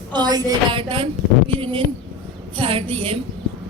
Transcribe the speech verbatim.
ailelerden birinin ferdiyim.